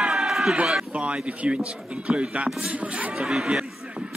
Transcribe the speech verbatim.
Good work. Five if you in include that. W B A.